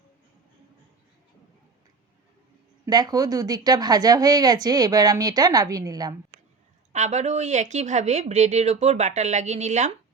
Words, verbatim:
দেখো দুদিকটা ভাজা হয়ে গেছে, এবার আমি এটা নামিয়ে নিলাম। আবারও ওই একইভাবে ব্রেডের ওপর বাটার লাগিয়ে নিলাম।